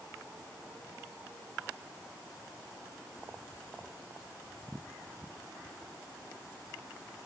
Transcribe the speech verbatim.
(no speech)